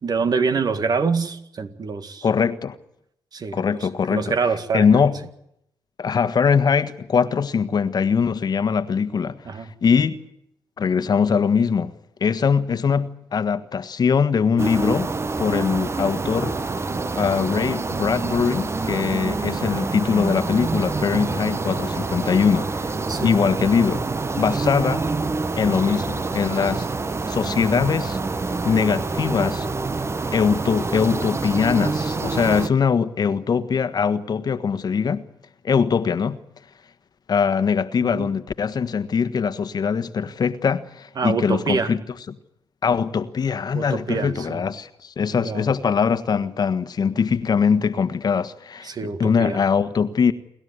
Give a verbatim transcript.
¿De dónde vienen los grados? Los, Correcto, sí, correcto, los, los correcto. grados El Fahrenheit, sí. no, ajá, Fahrenheit cuatrocientos cincuenta y uno se llama la película. Ajá. Y regresamos a lo mismo. Es, un- es una adaptación de un libro por el autor ah, Ray Bradbury, que es el título de la película, Fahrenheit cuatrocientos cincuenta y uno, Sí. igual que el libro, basada en lo mismo, en las sociedades negativas euto- eutopianas. O sea, es una u- utopia, utopia, como se diga, utopia, ¿no? Ah, negativa, donde te hacen sentir que la sociedad es perfecta Ah, y que los utopía. conflictos... Ah, utopía, ándale, Utopía, perfecto, sí. gracias. Esas, Ya. esas palabras tan, tan científicamente complicadas. Sí, Una utopía. ah, utopía